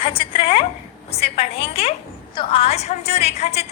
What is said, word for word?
रेखा चित्र है उसे पढ़ेंगे। तो आज हम जो रेखा चित्र